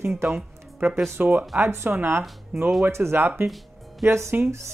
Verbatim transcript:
então para a pessoa adicionar no WhatsApp e assim